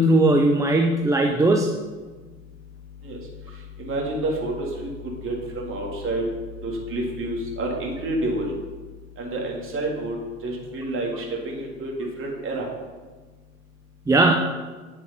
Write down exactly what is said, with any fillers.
So uh, you might like those. Yes. Imagine the photos we could get from outside. Those cliff views are incredible, and the inside would just feel like stepping into a different era. Yeah,